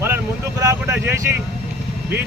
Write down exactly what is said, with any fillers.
వాళ్ళని ముందుకు రాకుండా చేసి